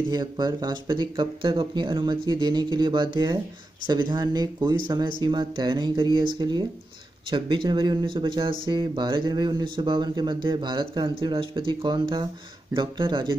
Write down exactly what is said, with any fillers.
विधेयक पर राष्ट्रपति कब तक अपनी अनुमति देने के लिए बाध्य है? संविधान ने कोई समय सीमा तय नहीं करी है इसके लिए। छब्बीस जनवरी उन्नीस सौ पचास से बारह जनवरी उन्नीस सौ बावन के मध्य भारत का अंतरिम राष्ट्रपति कौन था? डॉक्टर राजेंद्र